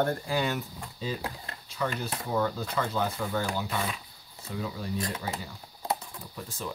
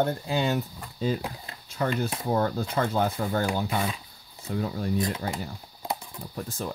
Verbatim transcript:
And it charges for, the charge lasts for a very long time, so we don't really need it right now. We'll put this away.